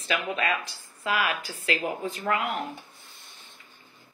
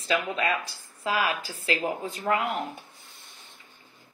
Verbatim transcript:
Stumbled outside to see what was wrong.